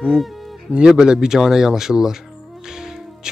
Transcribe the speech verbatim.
Bu niyə belə biganə yanaşırlar?